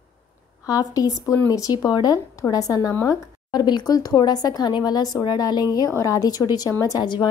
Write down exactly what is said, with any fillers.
half tea spoon मिर्ची powder, थोड़ा सा नमक और बिल्कुल थोड़ा सा खाने वाला सोडा डालेंगे और आधी छोटी चम्मच अजवाइन